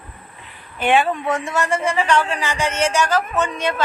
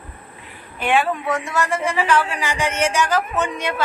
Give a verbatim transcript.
এরকম বন্ধু বান্ধব যেন কাউকে না দাঁড়িয়ে দেখো ফোন নিয়ে